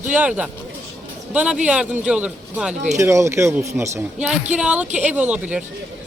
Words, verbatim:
Duyar da bana bir yardımcı olur Vali Bey. Kiralık ev bulsunlar sana. Yani kiralık ev olabilir.